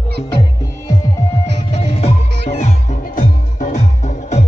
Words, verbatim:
(no speech)